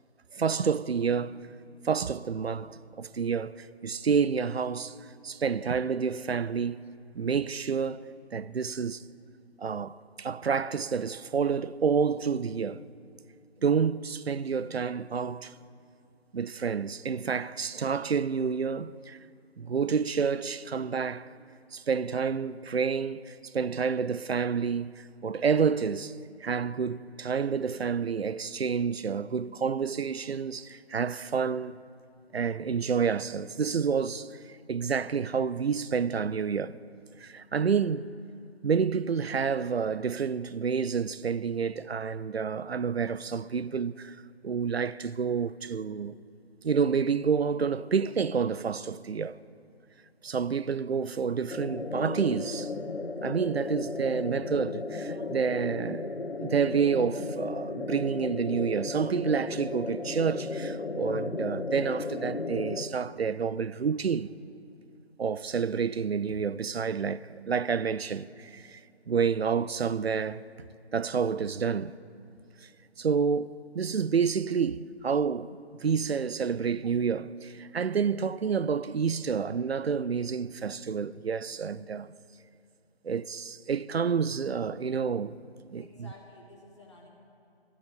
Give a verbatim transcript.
First of the year, first of the month of the year, you stay in your house, spend time with your family, make sure that this is uh, a practice that is followed all through the year. Don't spend your time out with friends. In fact, start your new year, go to church, come back, spend time praying, spend time with the family, whatever it is. Have good time with the family, exchange uh, good conversations, have fun, and enjoy ourselves. This is, was exactly how we spent our new year. I mean, many people have uh, different ways in spending it, and uh, I'm aware of some people who like to go to, you know, maybe go out on a picnic on the first of the year. Some people go for different parties. I mean, that is their method, their their way of uh, bringing in the new year. Some people actually go to church, and uh, then after that they start their normal routine of celebrating the new year. Beside, like like I mentioned, going out somewhere. That's how it is done. So this is basically how we ce- celebrate New Year. And then talking about Easter, another amazing festival. Yes, and uh, it's it comes, uh, you know,